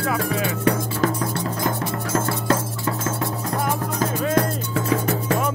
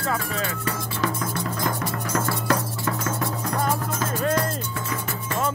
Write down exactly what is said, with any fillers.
café. Sábado que vem.